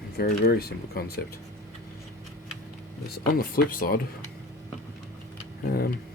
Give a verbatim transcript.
Very, very simple concept. This, on the flip side, um,